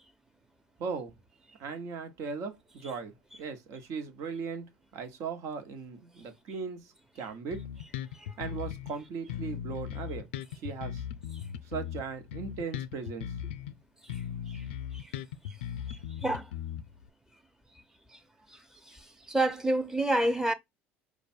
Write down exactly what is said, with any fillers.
Oh, Anya Taylor Joy. Yes, uh, she is brilliant. I saw her in The Queen's Gambit and was completely blown away. She has such an intense presence. Yeah, so absolutely, I have.